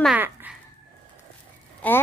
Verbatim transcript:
马。